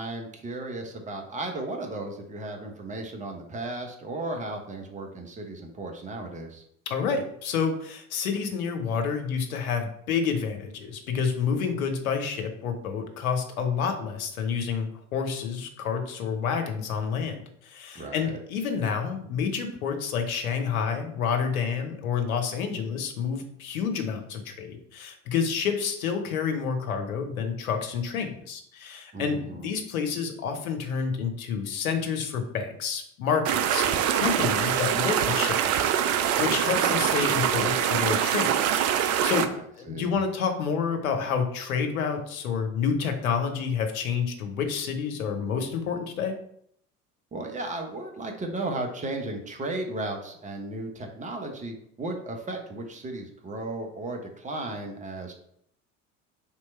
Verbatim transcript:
I'm curious about either one of those if you have information on the past or how things work in cities and ports nowadays. All right, so cities near water used to have big advantages because moving goods by ship or boat cost a lot less than using horses, carts, or wagons on land. And Right. even now, major ports like Shanghai, Rotterdam, or Los Angeles move huge amounts of trade because ships still carry more cargo than trucks and trains. And Hmm. these places often turned into centers for banks, markets, and companies that work with shipping, which helps them stay in place on their trade. So, do you See. want to talk more about how trade routes or new technology have changed which cities are most important today? Well, yeah, I would like to know how changing trade routes and new technology would affect which cities grow or decline as